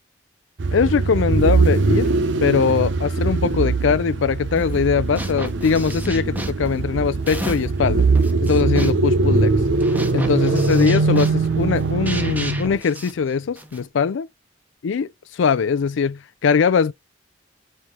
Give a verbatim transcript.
Es recomendable ir, pero hacer un poco de cardio. Para que te hagas la idea, vas a, digamos, ese día que te tocaba entrenabas pecho y espalda, estabas haciendo push-pull legs. Entonces ese día solo haces una, un, un ejercicio de esos, de espalda, y suave, es decir, cargabas